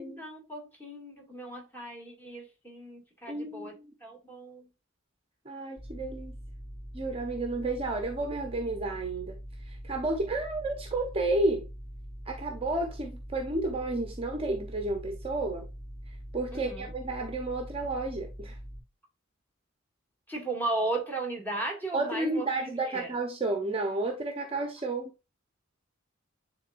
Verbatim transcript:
Então, um pouquinho, comer um açaí, assim, ficar de boa, é Hum, tão bom. ai, que delícia. Juro, amiga, não vejo a hora. Eu vou me organizar ainda. Acabou que. Ah, não te contei. Acabou que foi muito bom a gente não ter ido pra João Pessoa, porque minha Uhum. mãe vai abrir uma outra loja. Tipo, uma outra unidade ou Outra mais unidade da movimentada? Cacau Show. Não, outra Cacau Show.